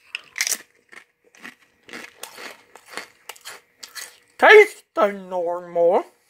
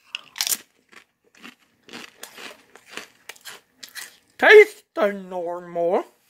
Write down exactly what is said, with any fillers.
Taste the normal.